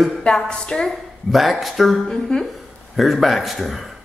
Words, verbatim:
Baxter. Baxter? Mm-hmm. Here's Baxter.